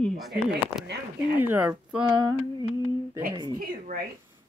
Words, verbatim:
These are funny days. Takes two, right?